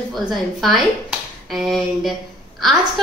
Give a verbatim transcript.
also I'm fine. And आज का